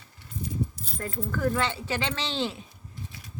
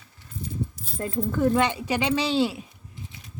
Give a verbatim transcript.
ใส่ถุงคืนไว้จะได้ไม่